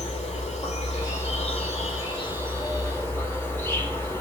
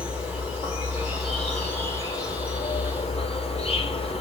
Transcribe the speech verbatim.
(no speech)